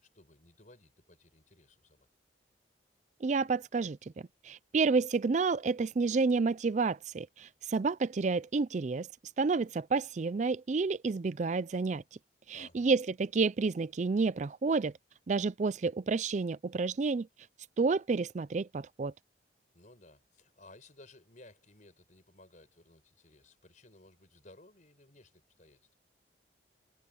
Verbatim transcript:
чтобы не доводить до потери интереса у собак? Я подскажу тебе. Первый сигнал– это снижение мотивации. Собака теряет интерес, становится пассивной или избегает занятий. Так. Если такие признаки не проходят, даже после упрощения упражнений, стоит пересмотреть подход. Ну да. А если даже мягкие методы не помогают вернуть интерес, причина может быть в здоровье или внешних обстоятельствах?